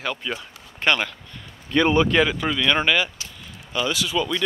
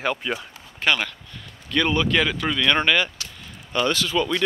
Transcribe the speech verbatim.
help you kind of get a look at it through the internet. Uh, this is what we do.